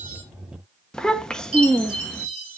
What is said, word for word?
Puppy